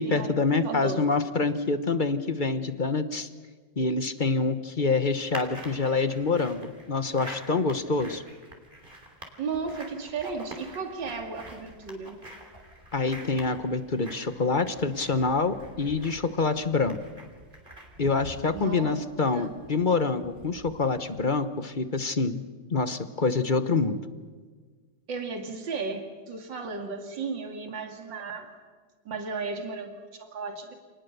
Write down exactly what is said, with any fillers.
perto da minha casa uma franquia também que vende donuts e eles têm um que é recheado com geleia de morango. Nossa, eu acho tão gostoso. Nossa, que diferente. E qual que é a cobertura? Aí tem a cobertura de chocolate tradicional e de chocolate branco. Eu acho que a combinação de morango com chocolate branco fica assim, nossa, coisa de outro mundo. Eu ia dizer, tu falando assim, eu ia imaginar uma geleia de morango com chocolate branco.